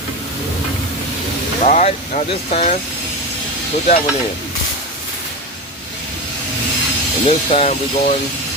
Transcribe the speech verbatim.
All right, now this time, put that one in. And this time we're going